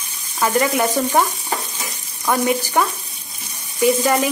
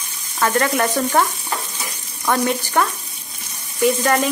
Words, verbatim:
अदरक लहसुन का और मिर्च का पेस्ट डालेंगे।